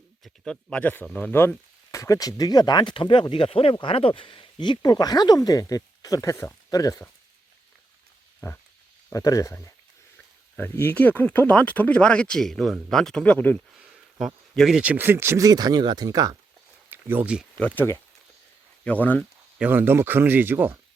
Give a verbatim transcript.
저기 또 맞았어. 너, 넌 그렇지. 네가 나한테 덤벼갖고 네가 손해보고 하나도 이익 볼 거 하나도 없는데 패어 떨어졌어. 어, 어 떨어졌어 이제. 어, 이게 그럼 돈 나한테 덤비지 말아겠지. 넌 나한테 덤벼갖고 넌 어 여기 짐승 짐승이 다니는 것 같으니까 여기 요쪽에 요거는 요거는 너무 그늘이지고